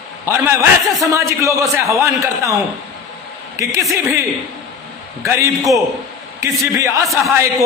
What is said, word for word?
और मैं वैसे सामाजिक लोगों से आह्वान करता हूं कि किसी भी गरीब को, किसी भी असहाय को